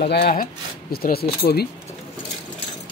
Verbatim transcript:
लगाया है। इस तरह से इसको भी